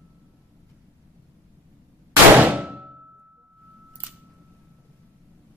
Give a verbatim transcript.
(no speech)